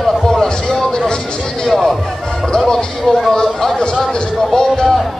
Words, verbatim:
La población de los incendios. Por tal motivo, unos años antes se convoca